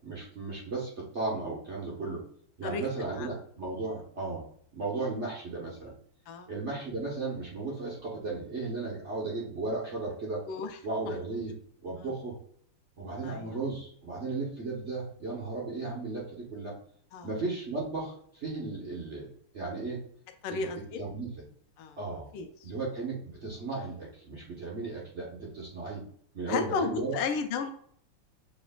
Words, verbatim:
مش مش بس في الطعم أو الكلام ده كلّه، يعني طريقة مثلًا العمل. عندنا موضوع آه، موضوع المحشي ده مثلًا، آه. المحشي ده مثلًا مش موجود في أي ثقافة تانية، إيه اللي أنا أقعد أجيب ورق شجر كده وأقعد أغليه إمم. وأطبخه وبعدين أعمل أيوه. رز وبعدين ألِف ده في ده، يا نهار أبي إيه يا عم اللفة دي كلّها! ما آه. فيش مطبخ فيه ال ال يعني إيه، الطريقة ال دي؟ التوليفة آه، ما آه، اللي فيش. هو كإنِّك بتصنعي الأكل مش بتعملي أكل، لأ أنتِ بتصنعيه من هل أول ما تجيبي موجود في الورق أي دولة؟